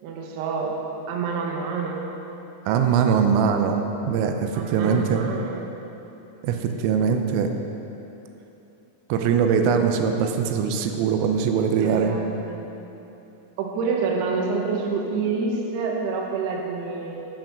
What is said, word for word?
Non lo so, a mano a mano. A mano a mano. Beh, Ah, effettivamente, effettivamente, con Rino Gaetano si va abbastanza sul sicuro quando si vuole gridare. esatto. Oppure tornando sempre su Iris, però quella di